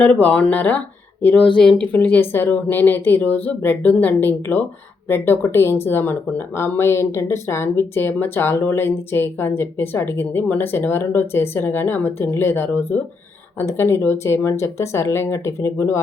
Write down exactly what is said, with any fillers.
అందరూ బాగున్నారా? ఈరోజు ఏం టిఫిన్లు చేశారు? నేనైతే ఈరోజు బ్రెడ్ ఉందండి ఇంట్లో, బ్రెడ్ ఒకటి వేయించుదాం అనుకున్నా. మా అమ్మాయి ఏంటంటే శాండ్విచ్ చేయమ్మా, చాలా రోజులు అయింది చేయక అని చెప్పేసి అడిగింది. మొన్న శనివారం రోజు చేశాను కానీ ఆమె తినలేదు ఆ రోజు, అందుకని ఈరోజు చేయమని చెప్తే సర్లే ఇంకా టిఫిన్కి గుని